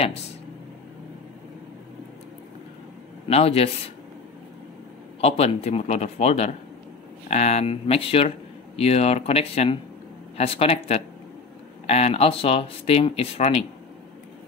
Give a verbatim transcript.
times. Now just open the bootloader folder and make sure your connection has connected and also Steam is running.